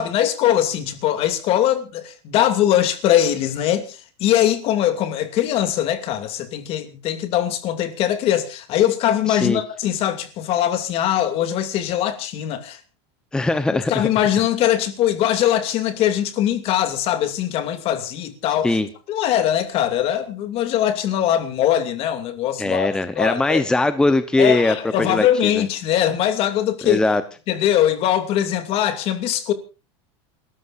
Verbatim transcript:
na escola, assim, tipo, a escola dava o lanche para eles, né? E aí, como, como é criança, né, cara? Você tem que, tem que dar um desconto aí, porque era criança. Aí eu ficava imaginando Sim. assim, sabe? Tipo, falava assim, ah, hoje vai ser gelatina. Eu ficava imaginando que era, tipo, igual a gelatina que a gente comia em casa, sabe? Assim, que a mãe fazia e tal. Sim. Não era, né, cara? Era uma gelatina lá mole, né? Um negócio Era, lá. era mais água do que é, a própria provavelmente, gelatina. né? Era mais água do que... Exato. Entendeu? Igual, por exemplo, ah, tinha biscoito.